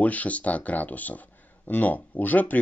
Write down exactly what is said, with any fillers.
больше ста градусов. Но уже при